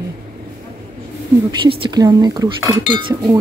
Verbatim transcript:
И вообще стеклянные кружки вот эти. Ой.